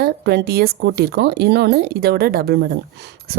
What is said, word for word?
Twenty years கூட்டியிருக்கோம், இன்னொன்று இதை விட டபுள் மடங்கு. ஸோ